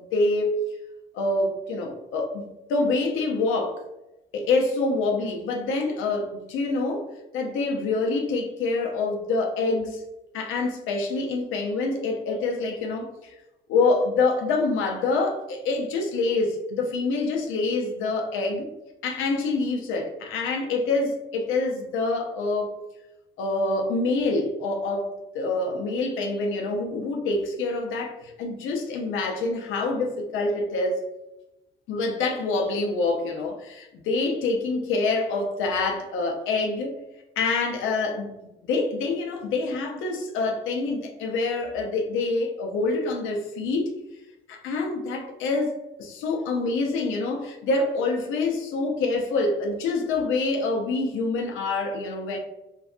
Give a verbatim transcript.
They, uh, you know, uh, the way they walk is so wobbly. But then, uh, do you know that they really take care of the eggs? A- and especially in penguins, it, it is like, you know, well, the the mother, it just lays, the female just lays the egg, a- and she leaves it, and it is it is the uh, uh, male or of the male penguin, you know, who, who takes care of that. And just imagine how difficult it is with that wobbly walk, you know, they taking care of that uh, egg. And uh, they they you know, they have this uh, thing where uh, they, they hold it on their feet, and that is so amazing, you know. They're always so careful, just the way uh, we human are, you know, when